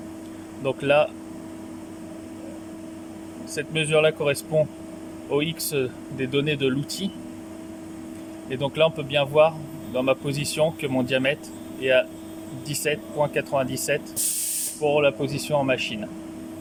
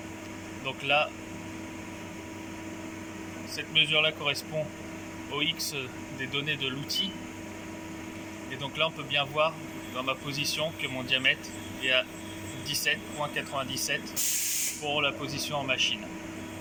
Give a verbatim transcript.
Donc là, cette mesure-là correspond au X des données de l'outil. Et donc là, on peut bien voir dans ma position que mon diamètre est à dix-sept virgule quatre-vingt-dix-sept pour la position en machine.